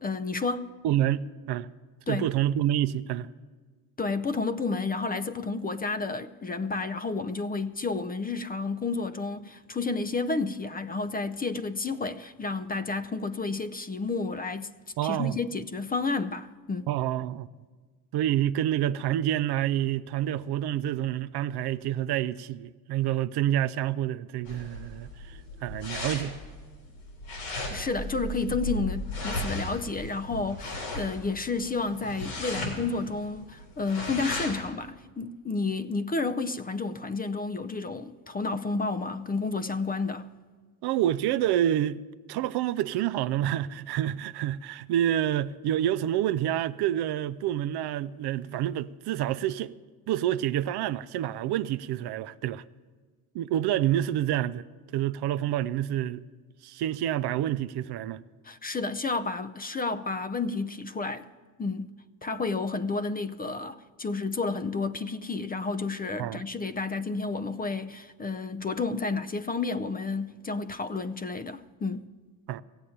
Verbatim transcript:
呃，你说，部门，嗯，就不同对的部门一起，嗯对，不同的部门，然后来自不同国家的人吧，然后我们就会就我们日常工作中出现的一些问题啊，然后再借这个机会让大家通过做一些题目来提出一些哦解决方案吧。哦哦，嗯。哦所以跟那个团建呐、团队活动这种安排结合在一起，能够增加相互的这个呃了解。是的，就是可以增进彼此的了解，然后，呃，也是希望在未来的工作中，呃，更加顺畅吧。你你个人会喜欢这种团建中有这种头脑风暴吗？跟工作相关的？啊，我觉得头脑风暴不挺好的吗？那个有有什么问题啊？各个部门呐、呃，反正不至少是先不说解决方案嘛，先把问题提出来吧，对吧？你我不知道你们是不是这样子，就是头脑风暴，你们是先先要把问题提出来吗？是的，需要把是要把问题提出来。嗯，他会有很多的那个，就是做了很多 P P T，然后就是展啊示给大家。今天我们会嗯、呃着重在哪些方面，我们将会讨论之类的。嗯。啊。